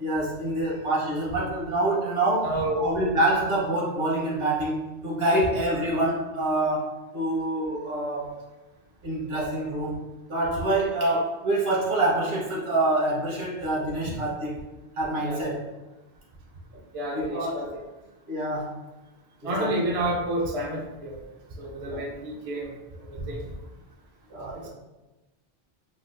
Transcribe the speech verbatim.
Yes, in the past season, but now now uh, we balance the both bowling and batting to guide everyone uh, to uh, in dressing room. That's why uh, we first of all appreciate for, uh, appreciate uh, Dinesh Karthik, her mindset. Yeah, Dinesh Because Karthik. Yeah, Not only even our coach Simon here. So the, when he came, everything. uh,